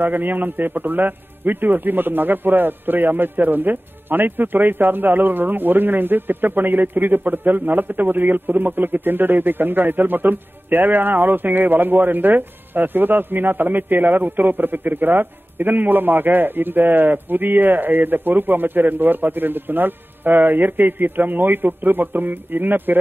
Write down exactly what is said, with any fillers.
நியமனம் செய்யப்பட்டுள்ள வீட்டு வசதி மற்றும் நகர்ப்புற துறை அமைச்சர் வந்து அனைத்து துறை சார்ந்த அலுவலர்களுடன் ஒருங்கிணைந்து திட்டப்பணிகளை துரிதப்படுத்தல், நலத்திட்ட உதவிகள் பொதுமக்களுக்கு சென்றடைவதை கண்காணித்தல் மற்றும் தேவையான ஆலோசனைகளை வழங்குவார் என்று சிவதாஸ் மீனா தலைமைச் செயலாளர் உத்தரவு பிறப்பித்திருக்கிறார். இதன் மூலமாக இந்த புதிய இந்த பொறுப்பு அமைச்சர் என்பவர் பார்த்தீர்கள் என்று சொன்னால் இயற்கை சீற்றம், நோய் தொற்று மற்றும் இன்ன பிற